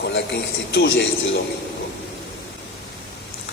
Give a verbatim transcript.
con la que instituye este domingo.